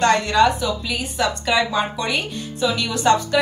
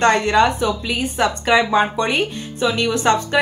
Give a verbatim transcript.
ಇದ್ದೀರಾ. So please subscribe ಮಾಡ್ಕೊಳ್ಳಿ. So ನೀವು ಸಬ್ಸ್ಕ್ರೈಬ್